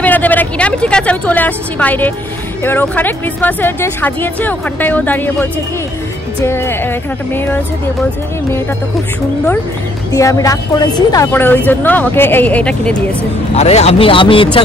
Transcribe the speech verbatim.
বেরোতে বেরা কিনে আমি ঠিক আছে আমি চলে আসছি বাইরে। এবার ওখানে ক্রিসমাসের যে সাজিয়েছে ওখানটায় ও দাঁড়িয়ে বলছে কি যে এখানে একটা মেয়ে রয়েছে, দিয়ে বলছে কি মেয়েটা তো খুব সুন্দর, দিয়ে আমি রাগ করেছি, তারপরে ওই জন্য ওকে এই এইটা কিনে দিয়েছে। আরে আমি আমি ইচ্ছা